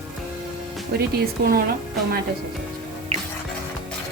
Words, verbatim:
ഒരു ടീസ്പൂണോളം tomato sauce.